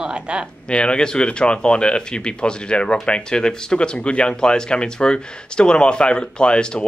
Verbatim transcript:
like that. Yeah, and I guess we've got to try and find a, a few big positives out of Rockbank too. They've still got some good young players coming through. Still one of my favourite players to watch.